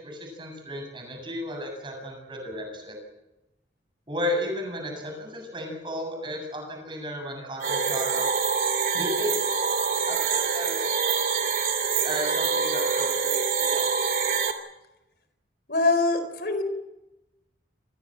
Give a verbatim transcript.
resistance, strength, energy, while acceptance redirects it. Where even when acceptance is painful, it's often cleaner when conscious struggle. Do you think acceptance as something that goes to experience? Well, for